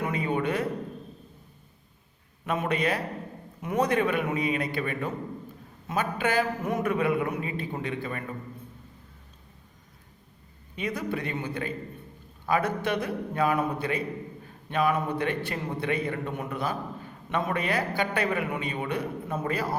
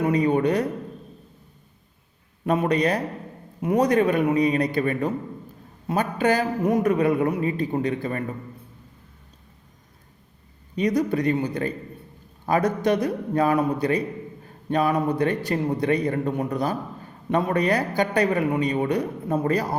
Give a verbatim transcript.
நுனியோடு நம்முடைய மோதிர விரல் நுனியை இணைக்க வேண்டும். மற்ற மூன்று விரல்களும் நீட்டிக்கொண்டிருக்க வேண்டும். இது பிரிதி முதிரை. அடுத்தது ஞான முதிரை. ஞான முதிரை சின் முதிரை இரண்டும் ஒன்றுதான். நம்முடைய கட்டை விரல் நுனியோடு நம்முடைய